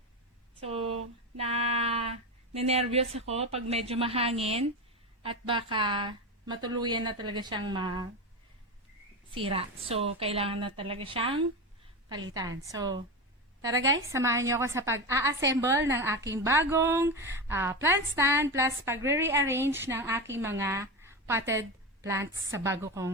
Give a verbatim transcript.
So, na ninervyos ako pag medyo mahangin at baka matuluyan na talaga siyang masira. So, kailangan na talaga siyang palitan. So, tara guys, samahan niyo ako sa pag-a-assemble ng aking bagong uh, plant stand plus pagre-rearrange ng aking mga potted plants sa bago kong